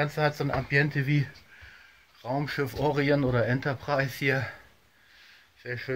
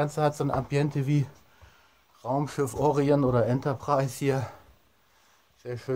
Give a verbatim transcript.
Das Ganze hat so ein Ambiente wie Raumschiff Orion oder Enterprise hier. Sehr schön.